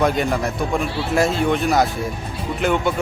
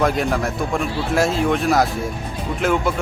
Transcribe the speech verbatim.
भाग येणार नाही. तोपर्यंत कुठल्याही योजना असेल, कुठलेही उपक्रम